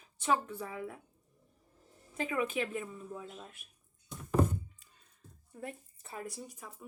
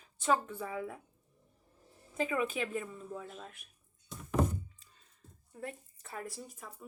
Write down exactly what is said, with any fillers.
Çok güzeldi. Tekrar okuyabilirim bunu bu aralar. Ve kardeşimin kitaplığını